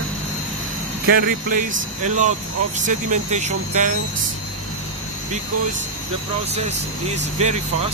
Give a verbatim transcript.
can replace a lot of sedimentation tanks because the process is very fast.